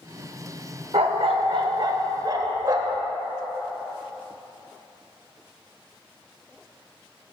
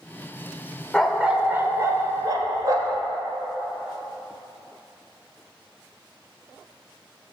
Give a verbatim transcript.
(no speech)